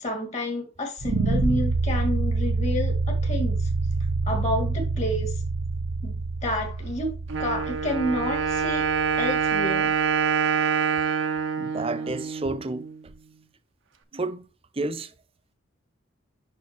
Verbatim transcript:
Sometimes a single meal can reveal a things about the place that you ca- cannot see elsewhere. That is so true. Food gives